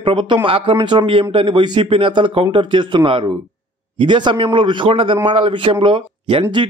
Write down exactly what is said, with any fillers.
ప్రభుత్వం ఆక్రమించడం ఏమిటని వైసీపీ నేతలు కౌంటర్ చేస్తున్నారు. ఇదే సమయంలో రుషికొండ నిర్మాణాల విషయంలో ఎన్జీటీ